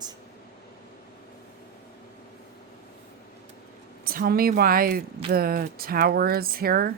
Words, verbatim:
Tell me why the tower is here.